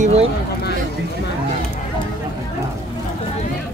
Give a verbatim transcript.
với